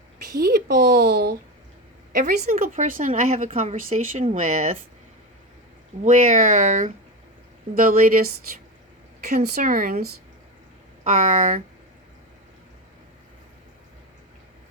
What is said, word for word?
people, every single person I have a conversation with where the latest concerns are